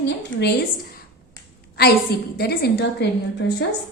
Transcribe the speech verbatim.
in raised I C P, that is intracranial pressures.